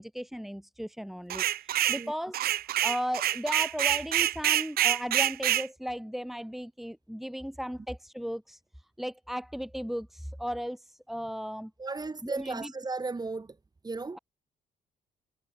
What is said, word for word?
education institution only, because uh, they are providing some uh, advantages, like they might be gi- giving some textbooks, like activity books, or else um, Or else they their might be. classes are remote, you know?